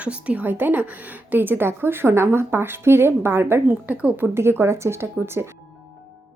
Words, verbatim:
স্বস্তি হয়, তাই না? তো এই যে দেখো সোনামা পাশ ফিরে বারবার মুখটাকে উপর দিকে করার চেষ্টা করছে।